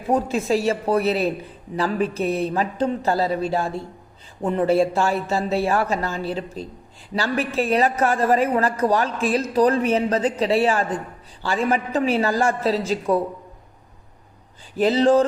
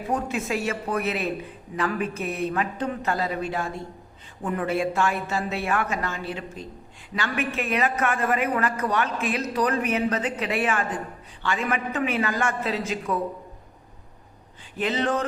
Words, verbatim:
பூர்த்தி செய்ய போகிறேன். நம்பிக்கையை மட்டும் தளர விடாதே. உன்னுடைய தாய் தந்தையாக நான் இருப்பேன். நம்பிக்கை இழக்காதவரை உனக்கு வாழ்க்கையில் தோல்வி என்பது கிடையாது. அதை மட்டும் நீ நல்லா தெரிஞ்சுக்கோ. எல்லோரும்